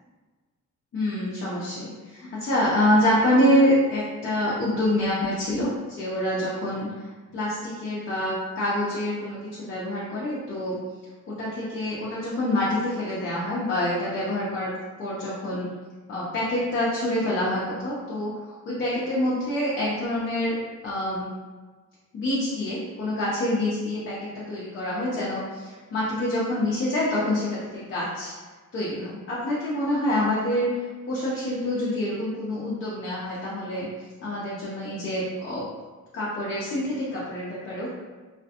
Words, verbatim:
হুম, স অবশ্যই। আচ্ছা, আ জাপানের একটা উদ্যোগ নেয়া হয়েছিল যে ওরা যখন প্লাস্টিকের বা কাগজের কোনো কিছু ব্যবহার করে তো ওটা থেকে ওটা যখন মাটিতে ফেলে দেয়া হয় বা এটা ব্যবহার করার পর যখন আ প্যাকেটটা ছুঁড়ে ফেলা হয় কোথাও, তো ওই প্যাকেটের মধ্যে এক ধরনের আম বীজ দিয়ে, কোনো গাছের বীজ দিয়ে প্যাকেটটা তৈরি করা হয় যেন মাটিতে যখন মিশে যায় তখন সেটা থেকে গাছ তৈরি হয়। আপনার কি মনে হয় আমাদের পোশাক শিল্পেও যদি এরকম কোনো উদ্যোগ নেওয়া হয় তাহলে আমাদের জন্য এই যে অ কাপড়ের সিনথেটিক কাপড়ের ব্যাপারেও